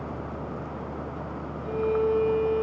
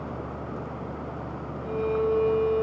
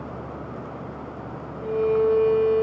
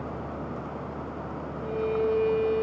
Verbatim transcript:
(no speech)